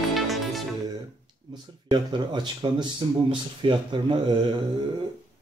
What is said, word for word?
Mısır fiyatları açıklandı. Sizin bu mısır fiyatlarına e,